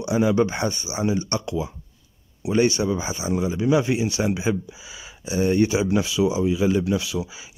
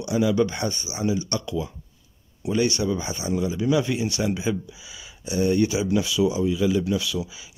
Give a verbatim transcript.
أنا ببحث عن الأقوى وليس ببحث عن الغلبة. ما في إنسان بحب يتعب نفسه أو يغلب نفسه.